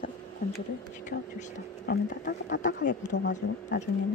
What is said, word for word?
건조를 시켜줍시다. 그러면 따딱, 따딱하게 굳어가지고 나중에는